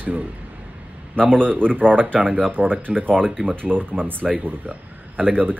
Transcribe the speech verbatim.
നമ്മൾ ഒരു പ്രോഡക്റ്റ് ആണെങ്കിൽ ആ പ്രോഡക്റ്റിൻ്റെ ക്വാളിറ്റി മറ്റുള്ളവർക്ക് മനസ്സിലാക്കി കൊടുക്കുക, അല്ലെങ്കിൽ അത്